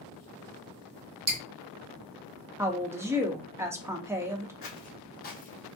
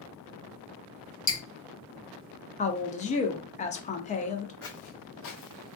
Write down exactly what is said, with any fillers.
How old is you? Asked Pompey of